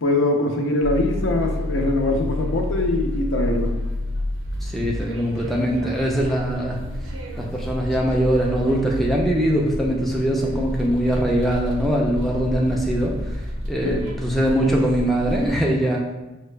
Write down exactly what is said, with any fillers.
puedo conseguir la visa, renovar su pasaporte y, y traerlo. Sí, sí, completamente. A veces la, las personas ya mayores, no adultas, que ya han vivido justamente su vida, son como que muy arraigadas, ¿no?, al lugar donde han nacido. Eh, sucede mucho con mi madre. Ella